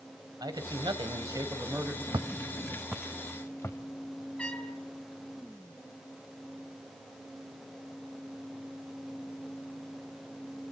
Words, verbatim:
I could see nothing in the shape of a murdered man.